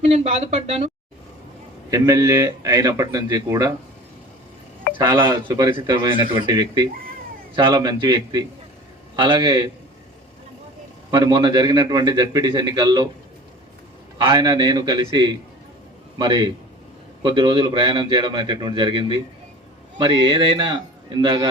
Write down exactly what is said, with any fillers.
నేను బాధపడ్డాను. ఎమ్మెల్యే అయినప్పటి నుంచి కూడా చాలా సుపరిచితమైనటువంటి వ్యక్తి, చాలా మంచి వ్యక్తి. అలాగే మరి మొన్న జరిగినటువంటి జడ్పీటీసీ ఎన్నికల్లో ఆయన నేను కలిసి మరి కొద్ది రోజులు ప్రయాణం చేయడం అనేటటువంటి జరిగింది. మరి ఏదైనా ఇందాక